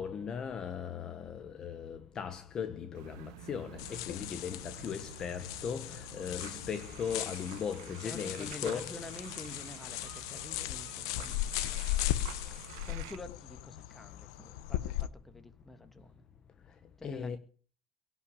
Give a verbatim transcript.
con eh, task di programmazione e quindi diventa più esperto eh, rispetto ad un bot generico. Il ragionamento in generale, perché se quando tu lo attivi cosa cambia? A parte il fatto che vedi come ragiona. Cioè, eh,